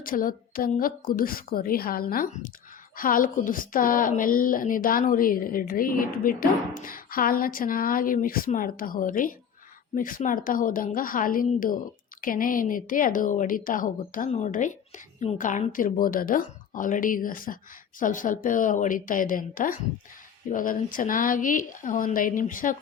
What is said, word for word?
ಚಲೋ ತಂಗ ಕುದಿಸ್ಕೊರಿ ಹಾಲನ್ನ. ಹಾಲು ಕುದಿಸ್ತಾ ಮೆಲ್ಲ ನಿಧಾನ ಉರಿ ಇಡ್ರಿ. ಇಟ್ಬಿಟ್ಟು ಹಾಲನ್ನ ಚೆನ್ನಾಗಿ ಮಿಕ್ಸ್ ಮಾಡ್ತಾ ಹೋಗ್ರಿ. ಮಿಕ್ಸ್ ಮಾಡ್ತಾ ಹೋದಂಗೆ ಹಾಲಿಂದು ಕೆನೆ ಏನೈತಿ ಅದು ಒಡಿತಾ ಹೋಗುತ್ತಾ ನೋಡ್ರಿ. ನಿಮ್ಗೆ ಕಾಣ್ತಿರ್ಬೋದು ಅದು ಆಲ್ರೆಡಿ ಈಗ ಸ್ವಲ್ಪ ಸ್ವಲ್ಪ ಒಡಿತಾ ಇದೆ ಅಂತ. ಇವಾಗ ಅದನ್ನು ಚೆನ್ನಾಗಿ ಒಂದು ಐದು ನಿಮಿಷ